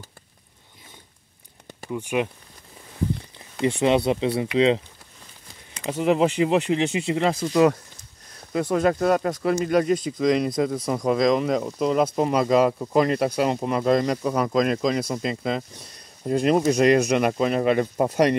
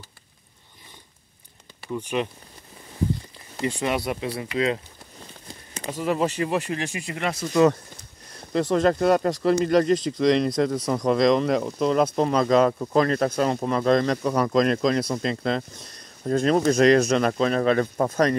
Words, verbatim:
Kurczę, jeszcze raz zaprezentuję. A co do właściwości leczniczych lasu, to to jest coś jak terapia z końmi dla dzieci, które niestety są chore. One, to las pomaga, konie tak samo pomagają. Ja kocham konie, konie są piękne. Chociaż nie mówię, że jeżdżę na koniach, ale fajnie